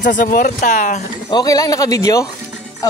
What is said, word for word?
Sa suporta. Okay lang, naka-video?